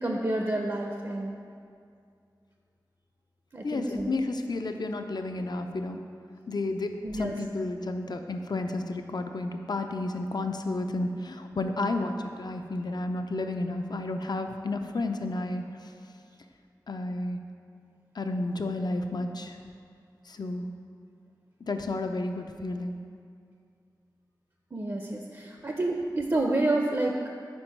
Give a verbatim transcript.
compare their life, and I think Yes, it so. makes us feel that we are not living enough, you know. They, they, some Yes. people, some of the influencers, they record going to parties and concerts, and when I watch it, I feel that I'm not living enough. I don't have enough friends, and I, I, I don't enjoy life much. So that's not a very good feeling. Yes, yes. I think it's the way of like